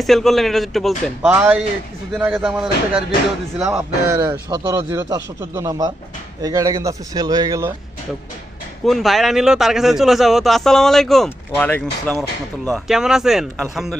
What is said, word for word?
Sell করলেন এটা একটু বলতেন ভাই। কিছুদিন আগে তো আমাদের একটা গাড়ি ভিডিও দিয়েছিলাম আপনার সতেরো জিরো চারশো চোদ্দ নাম্বার, এই গাড়িটা কিন্তু আজকে সেল হয়ে গেল। তো কোন ভাইরা নিল তার কাছে চলে যাবো। তো আসসালামু আলাইকুম। ওয়ালাইকুম আসসালাম রাহমাতুল্লাহ, কেমন আছেন? আলহামদুলিল্লাহ।